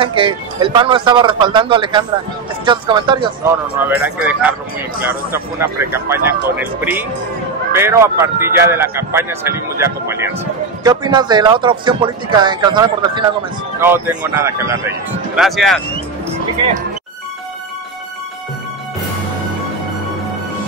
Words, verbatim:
que el P A N no estaba respaldando a Alejandra. ¿Escuchas los comentarios? No, no, no, a ver, hay que dejarlo muy claro. Esta fue una pre-campaña con el P R I, pero a partir ya de la campaña salimos ya como alianza. ¿Qué opinas de la otra opción política encabezada por Delfina Gómez? No tengo nada que hablar de ellos. Gracias. ¿Qué, qué?